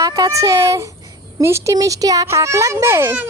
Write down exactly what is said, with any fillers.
আখ আছে, মিষ্টি মিষ্টি আখ আখ লাগবে।